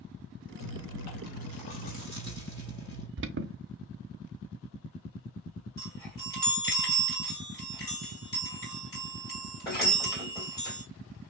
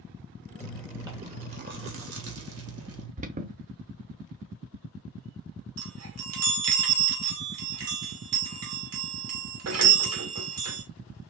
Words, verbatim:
(no speech)